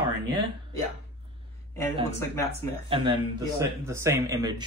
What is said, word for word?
Arnya. Yeah. And it and, looks like Matt Smith. And then the, yeah. sa the same image